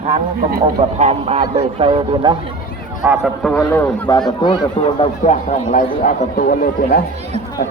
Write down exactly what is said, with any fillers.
อันกรมอุปธรรมอาเบเซ่ดีนะอาตตัวเลยบาตตัวตตัวได้แจ้งตรงไรนี่อาตตัวเลยดีนะ